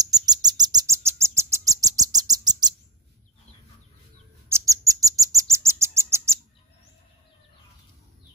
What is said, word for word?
(no speech)